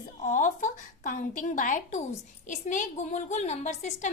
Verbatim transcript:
Of counting bye twos. इसमें गुमुलगुल number system